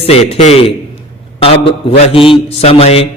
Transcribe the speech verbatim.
से थे। अब वही समय